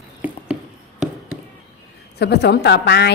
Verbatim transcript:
ส่วนผสมต่อไป